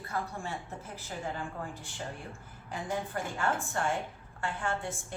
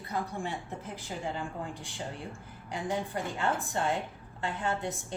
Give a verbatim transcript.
complement the picture that I'm going to show you. And then for the outside, I have this